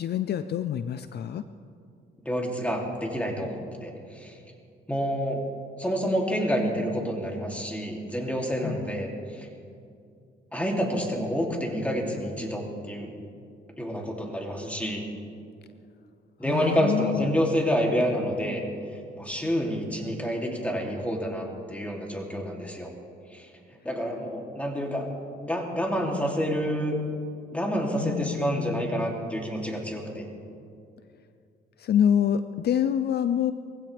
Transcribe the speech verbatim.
自分ではどう思いますか？両立ができないと思ってて。もう、そもそも県外に出ることになりますし、全寮制なので、会えたとしても多くてにかげつにいちどっていうようなことになりますし、電話に関しても全寮制で相部屋なので、もう週にいち、にかいできたらいい方だなっていうような状況なんですよ。だからもう、なんというか、が我慢させる我慢させてしまうんじゃないかなっていう気持ちが強くて。その電話も